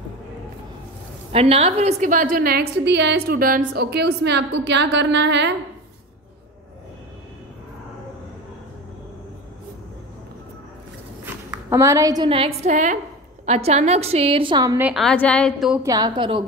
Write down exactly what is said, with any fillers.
And ना फिर उसके बाद जो नेक्स्ट दिया है स्टूडेंट्स, ओके, उसमें आपको क्या करना है, हमारा ये जो नेक्स्ट है, अचानक शेर सामने आ जाए तो क्या करोगे।